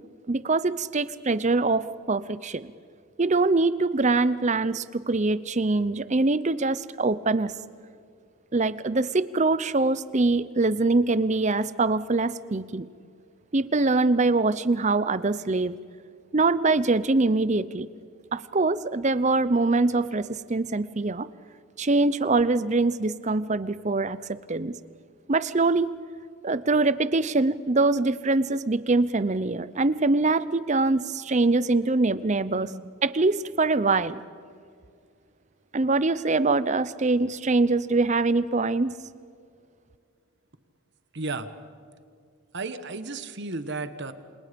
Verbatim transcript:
because it takes pressure of perfection. You don't need to grand plans to create change, you need to just openness. Like the sick road shows the listening can be as powerful as speaking. People learn by watching how others live, not by judging immediately. Of course there were moments of resistance and fear. Change always brings discomfort before acceptance, but slowly, uh, through repetition, those differences became familiar, and familiarity turns strangers into neigh- neighbors, at least for a while. And what do you say about uh, stan- strangers? Do you have any points? Yeah, I I just feel that. Uh,